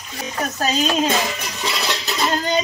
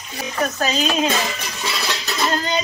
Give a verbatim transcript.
ये तो सही है।